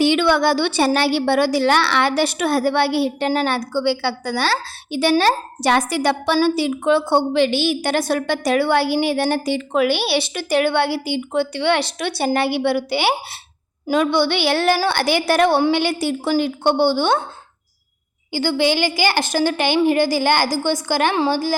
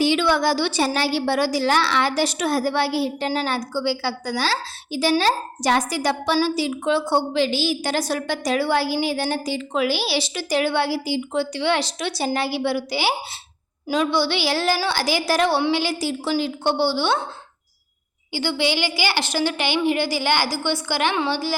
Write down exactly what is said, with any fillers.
ತೀಡುವಾಗ ಅದು ಚೆನ್ನಾಗಿ ಬರೋದಿಲ್ಲ. ಆದಷ್ಟು ಹದವಾಗಿ ಹಿಟ್ಟನ್ನು ನಾದ್ಕೋಬೇಕಾಗ್ತದ. ಇದನ್ನು ಜಾಸ್ತಿ ದಪ್ಪನ್ನು ತೀಡ್ಕೊಳಕ್ಕೆ ಹೋಗಬೇಡಿ. ಈ ಥರ ಸ್ವಲ್ಪ ತೆಳುವಾಗಿನೇ ಇದನ್ನು ತೀಡ್ಕೊಳ್ಳಿ. ಎಷ್ಟು ತೆಳುವಾಗಿ ತೀಡ್ಕೊಳ್ತೀವೋ ಅಷ್ಟು ಚೆನ್ನಾಗಿ ಬರುತ್ತೆ. ನೋಡ್ಬೋದು, ಎಲ್ಲನೂ ಅದೇ ಥರ ಒಮ್ಮೆಲೆ ತೀಡ್ಕೊಂಡು ಇಟ್ಕೋಬೋದು. ಇದು ಬೇಯಲಿಕ್ಕೆ ಅಷ್ಟೊಂದು ಟೈಮ್ ಹಿಡಿಯೋದಿಲ್ಲ. ಅದಕ್ಕೋಸ್ಕರ ಮೊದಲು